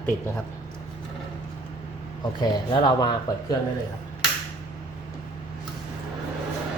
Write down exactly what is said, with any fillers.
ติดนะครับโอเคแล้วเรามาเปิดเครื่องได้เลยครับ